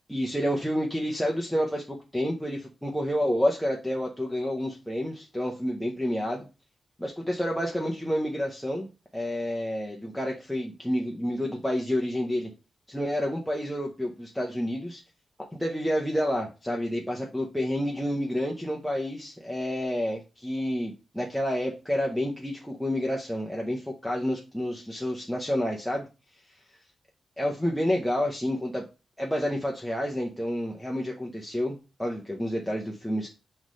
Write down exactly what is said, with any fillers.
Isso, ele é um filme que ele saiu do cinema faz pouco tempo, ele concorreu ao Oscar, até o ator ganhou alguns prêmios, então é um filme bem premiado. Mas conta a história basicamente de uma imigração, é, de um cara que foi que migrou do país de origem dele, se não era algum país europeu, para os Estados Unidos, tenta viver a vida lá, sabe? Daí passa pelo perrengue de um imigrante num país é, que naquela época era bem crítico com a imigração, era bem focado nos, nos, nos seus nacionais, sabe? É um filme bem legal, assim, conta, é baseado em fatos reais, né? Então realmente aconteceu. Óbvio que alguns detalhes do filme